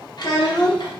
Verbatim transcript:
Hello.